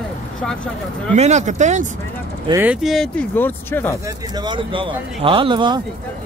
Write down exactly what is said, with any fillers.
Մենակ կտենց։ Էդի էդի գործ չեղավ։ Հա, լվա։